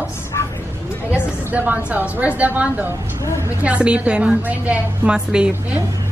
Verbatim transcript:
I guess this is Devon's house. Where's Devon though? We can't Sleeping. Devon. When there? Must sleep. Yeah?